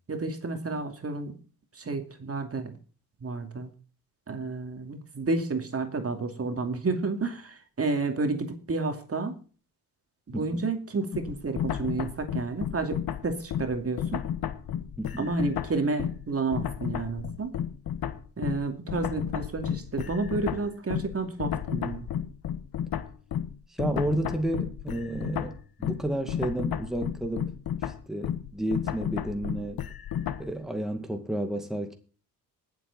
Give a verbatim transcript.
Ya da işte mesela atıyorum şey türlerde vardı. Ee, dizide işlemişlerdi de daha doğrusu oradan biliyorum. Ee, böyle gidip bir hafta Hı hı. boyunca kimse kimseyle konuşmuyor. Yasak yani. Sadece ses çıkarabiliyorsun. Ama hani bir kelime kullanamazsın yani aslında. Ee, bu tarz meditasyon çeşitleri bana böyle biraz gerçekten tuhaf geliyor. Ya orada tabii e, bu kadar şeyden uzak kalıp işte diyetine, bedenine, e, ayağın toprağa basarken